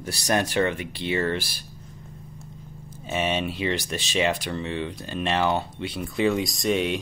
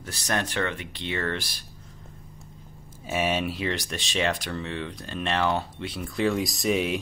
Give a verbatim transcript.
the center of the gears, and here's the shaft removed, and now we can clearly see